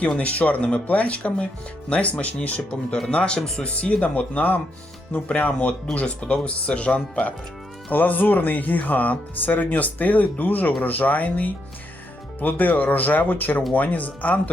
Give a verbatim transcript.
Такі вони з чорними плечками, найсмачніші помідори. Нашим сусідам, от нам, ну прямо от дуже сподобався сержант Пеппер. Лазурний гігант, середньостиглий, дуже врожайний, плоди рожево-червоні з анто